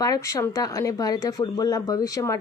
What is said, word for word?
park ક્ષમતા અને ભારતીય ફૂટબોલના ભવિષ્ય માટે